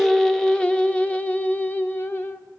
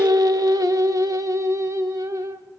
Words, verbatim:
(no speech)